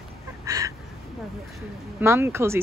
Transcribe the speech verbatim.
Mum calls you